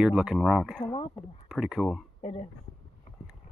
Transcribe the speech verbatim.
Weird looking rock. It's a lava rock. Pretty cool. It is.